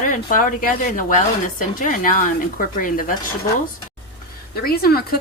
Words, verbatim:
and flour together in the well in the center, and now I'm incorporating the vegetables. The reason we're cooking